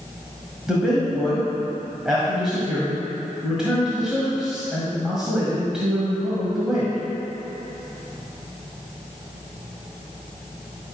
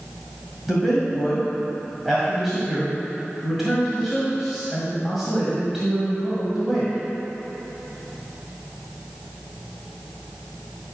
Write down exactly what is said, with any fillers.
The bit would, after disappearing, return to the surface as it oscillated to and fro with the wave.